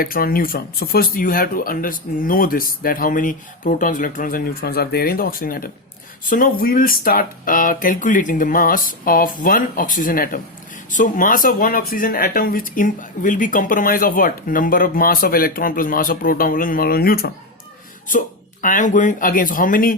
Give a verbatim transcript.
electron, neutron. So first you have to understand, know this, that how many protons, electrons and neutrons are there in the oxygen atom. So now we will start uh, calculating the mass of one oxygen atom. So mass of one oxygen atom, which will be comprised of what? Number of mass of electron plus mass of proton plus mass of neutron. So I am going again, so how many